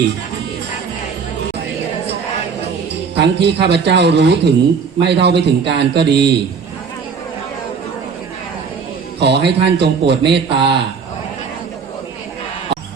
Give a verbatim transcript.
ทั้งที่ข้าพเจ้ารู้ถึงไม่เท่าไม่ถึงการก็ดีขอให้ท่านจงโปรดเมตตา